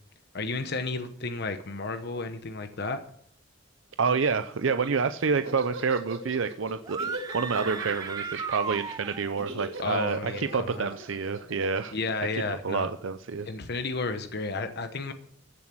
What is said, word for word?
Are you into anything like Marvel, anything like that? Oh yeah, yeah. When you asked me like about my favorite movie, like one of the one of my other favorite movies is probably Infinity War. Like Oh, uh, I keep up with the uh-huh. M C U. Yeah, Yeah, I keep yeah. up a lot No, with the M C U. Infinity War is great. I, I think